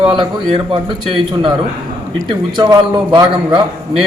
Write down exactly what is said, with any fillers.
ఉత్సవాలకు ఏర్పాట్లు చేయుచున్నారు. ఇట్టి ఉత్సవాల్లో భాగంగా